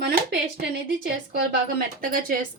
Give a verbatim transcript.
మనం పేస్ట్ అనేది చేసుకోవాలి, బాగా మెత్తగా చేసుకోవాలి.